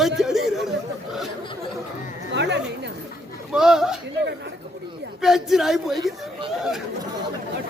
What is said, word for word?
பெஞ்சராய் போய்கிட்டு